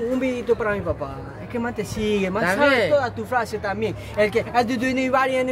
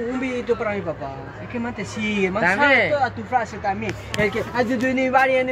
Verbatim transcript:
Un videito para mi papá. Es que más te sigue, más sabe toda tu frase también. El que